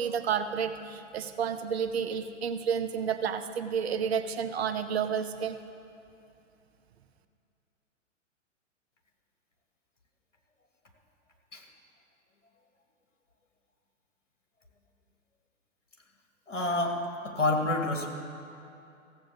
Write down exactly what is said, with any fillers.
the corporate responsibility il- influencing the plastic re- reduction on a global scale? Uh, a corporate